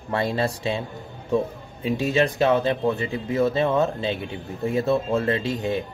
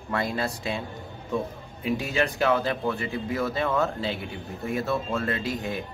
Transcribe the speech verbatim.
Minus ten. तो integers क्या होते हैं, पॉजिटिव भी होते हैं और नेगेटिव भी, तो ये तो ऑलरेडी है।